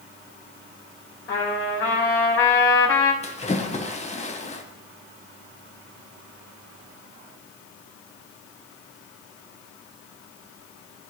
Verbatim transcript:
(no speech)